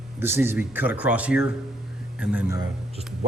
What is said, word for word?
This needs to be cut across here and then uh, just